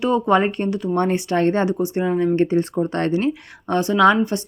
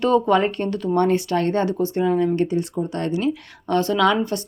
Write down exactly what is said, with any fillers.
Quality ಅಂತೂ ತುಂಬಾ ಇಷ್ಟ ಆಗಿದೆ, ಅದಕ್ಕೋಸ್ಕರ ನಾನು ನಿಮಗೆ ತಿಳಿಸ್ಕೊಡ್ತಾ ಇದ್ದೀನಿ. ಸೊ ನಾನು ಫಸ್ಟ್